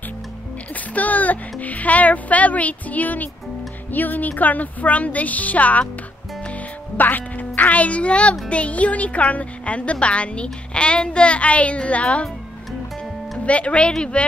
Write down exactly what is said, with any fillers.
stole her favorite uni unicorn from the shop. But I love the unicorn and the bunny, and uh, I love very, very